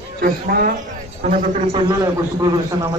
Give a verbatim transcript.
चष्मा कोणाचा तरी पडलेला आहे पशु प्रदर्शनामध्ये.